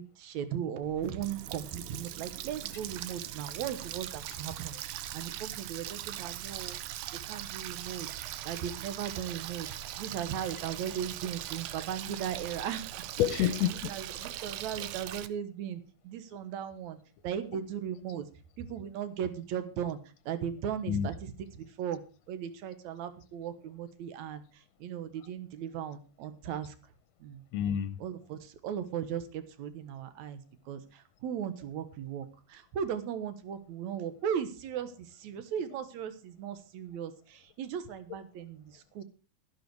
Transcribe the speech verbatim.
schedule or even complete remote. Like, let's go remote now. What is the worst that could happen? And the company, they were just saying that no, they can't do remote, that they've never done remote. This is how it has always been since Babangida era. This has- this was how it has always been. This one, that one. That if they do remote, people will not get the job done. That they've done a statistics before where they try to allow people work remotely, and you know they didn't deliver on on task. Mm. Mm. All of us, all of us just kept rolling our eyes, because who want to work, we work. Who does not want to work, we won't work. Who is serious is serious. Who is not serious is not serious. It's just like back then in the school.